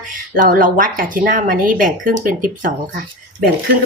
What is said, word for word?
เราเราวัดจากที่หน้ามานี่แบ่งครึ่งเป็นสิบสองค่ะแบ่งครึ่ง